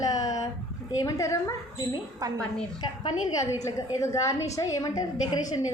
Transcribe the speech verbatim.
ఏమంటారమ్మా దీన్ని? పన్నీర్. పన్నీర్ కాదు, ఇట్లా ఏదో గార్నిషా ఏమంటారు, డెకరేషన్